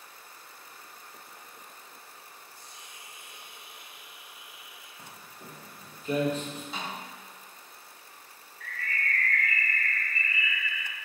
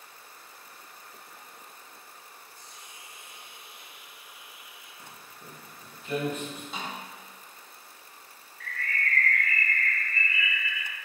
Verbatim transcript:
Genesis.